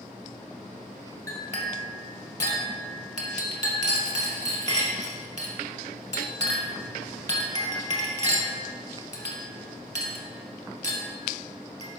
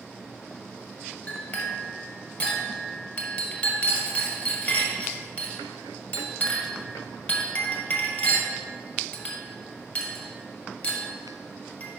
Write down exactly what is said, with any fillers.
(no speech)